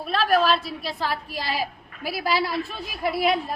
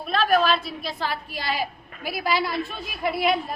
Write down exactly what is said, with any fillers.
दोगला व्यवहार जिनके साथ किया है। मेरी बहन अंशु जी खड़ी है।